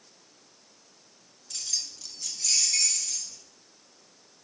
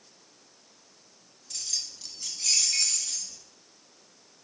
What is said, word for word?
(no speech)